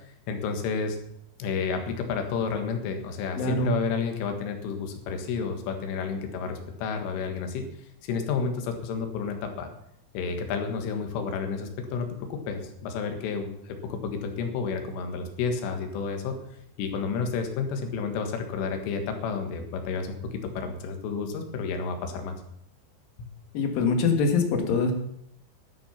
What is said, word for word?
Entonces, eh, aplica para todo realmente. O sea, siempre va a Claro. haber alguien que va a tener tus gustos parecidos, va a tener alguien que te va a respetar, va a haber alguien así. Si en este momento estás pasando por una etapa eh, que tal vez no ha sido muy favorable en ese aspecto, no te preocupes. Vas a ver que eh, poco a poquito el tiempo va a ir acomodando las piezas y todo eso. Y cuando menos te des cuenta, simplemente vas a recordar aquella etapa donde batallas un poquito para mostrar tus gustos, pero ya no va a pasar más. Y pues muchas gracias por todo.